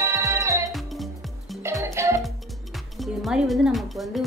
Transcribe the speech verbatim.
இது மாதிரி வந்து நமக்கு வந்து